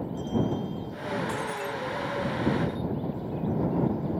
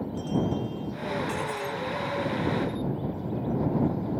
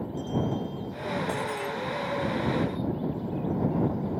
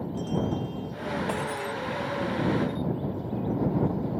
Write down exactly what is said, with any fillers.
(no speech)